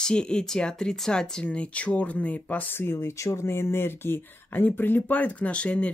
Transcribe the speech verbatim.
все эти отрицательные черные посылы, черные энергии, они прилипают к нашей энергии.